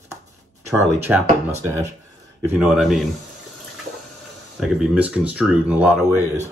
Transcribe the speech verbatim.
Charlie Chaplin mustache, if you know what I mean. That could be misconstrued in a lot of ways.